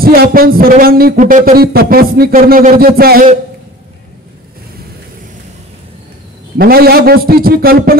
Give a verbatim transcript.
ची आपण सर्वांनी कुठेतरी तपासणी करणं गरजेचं आहे। मला या गोष्टीची कल्पना